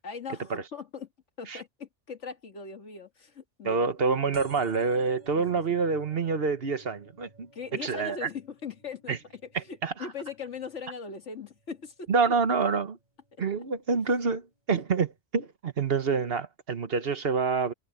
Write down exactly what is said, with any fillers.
Ay, no. ¿Qué te parece? Qué trágico, Dios mío. No. Todo, todo muy normal, eh, todo en la vida de un niño de diez años. Eh, ¿Qué? ¿Diez años? Excelente. es- que no, yo, yo pensé que al menos eran adolescentes. No, no, no, no. Entonces, entonces nada, el muchacho se va